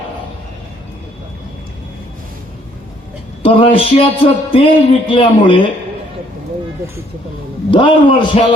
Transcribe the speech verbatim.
तर रशियाचं तेल विकल्यामुळे दर वर्षाला